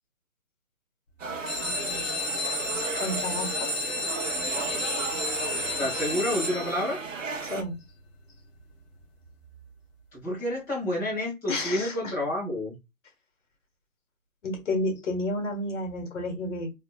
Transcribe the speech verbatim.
Con trabajo. ¿Estás segura? Última palabra. Sí. ¿Tú por qué eres tan buena en esto? Sigue con trabajo. Y teni- tenía una amiga en el colegio que